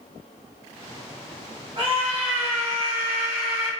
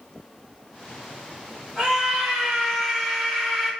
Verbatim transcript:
(no speech)